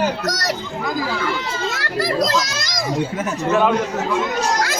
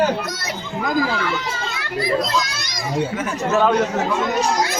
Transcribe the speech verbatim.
Good.